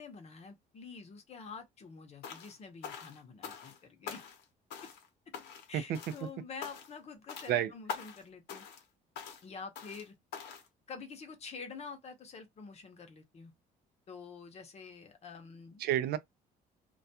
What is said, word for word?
ने बनाया है प्लीज़ उसके हाथ चूमो जाके जिसने भी ये खाना बनाया क्लिक करके। तो मैं अपना खुद का सेल्फ राइट। प्रमोशन कर लेती हूँ या फिर कभी किसी को छेड़ना होता है तो सेल्फ प्रमोशन कर लेती हूँ। तो जैसे अम, छेड़ना?